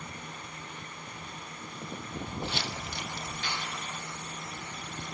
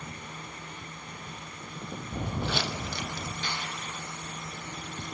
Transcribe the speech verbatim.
(no speech)